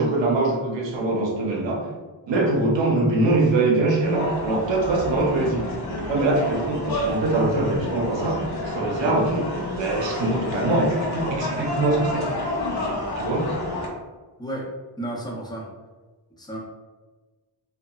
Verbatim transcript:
que la marge de progression dans ce domaine-là. Mais pour autant, mon opinion, il va, est bien générale. Alors toi, tu vois, c'est marrant que tu m'aies dit, ouais, mais là, tu confonds plus l'hypothèse, alors que je ne fais absolument pas ça. Je te réserve un truc, ben, je comprends totalement, juste du tout, explique comment ça se fait. Tu vois? Ouais, non, cent pour cent. cent.